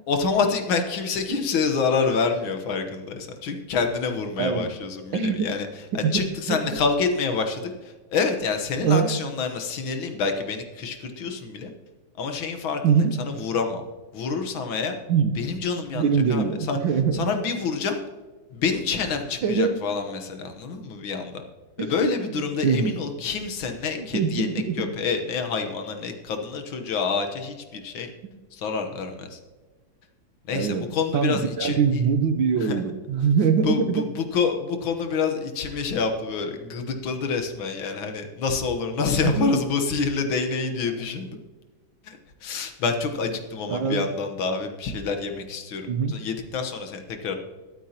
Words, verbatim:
Otomatikman kimse kimseye zarar vermiyor farkındaysan. Çünkü kendine vurmaya başlıyorsun bir nevi. Yani, yani çıktık seninle kavga etmeye başladık. Evet yani senin Hı. aksiyonlarına sinirliyim. Belki beni kışkırtıyorsun bile. Ama şeyin farkındayım, Hı. sana vuramam. Vurursam eğer benim canım yanacak benim abi. Sana, sana bir vuracağım, benim çenem çıkacak falan mesela, anladın mı bir anda? Ve böyle bir durumda emin ol kimse ne kediye, ne köpeğe, ne hayvana, ne kadına, çocuğa, ağaca hiçbir şey zarar vermez. Neyse evet, bu konuda biraz içim... bu, bu, bu, bu konu biraz içimi şey yaptı böyle, gıdıkladı resmen yani hani nasıl olur, nasıl yaparız bu sihirli değneği diye düşündüm. Ben çok acıktım ama bir yandan daha bir şeyler yemek istiyorum. Yedikten sonra seni tekrar